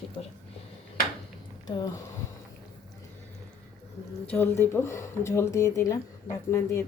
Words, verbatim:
ঠিক করে তো ঝোল দিব, ঝোল দিয়ে দিলাম, ঢাকনা দিয়ে